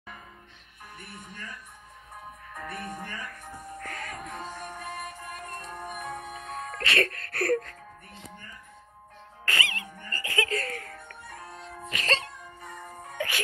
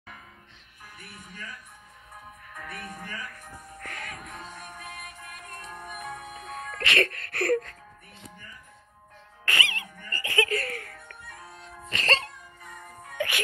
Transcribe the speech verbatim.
These nuts. These nuts. These nuts. These nuts.